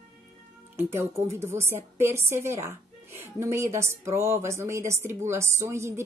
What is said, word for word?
Então, eu convido você a perseverar. No meio das provas, no meio das tribulações, independente